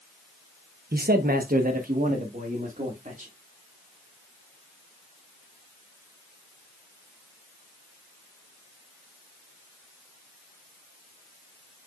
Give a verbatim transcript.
He said, Master, that if you wanted a boy, you must go and fetch him.